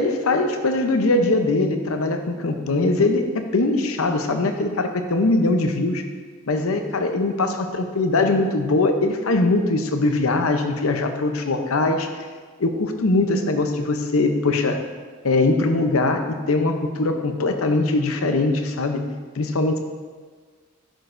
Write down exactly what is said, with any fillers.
ele faz coisas do dia a dia dele, trabalha com campanhas, ele é bem nichado, sabe? Não é aquele cara que vai ter um milhão de views, mas é, cara, ele me passa uma tranquilidade muito boa, ele faz muito isso sobre viagem, viajar para outros locais. Eu curto muito esse negócio de você, poxa, é, ir para um lugar e ter uma cultura completamente diferente, sabe? Principalmente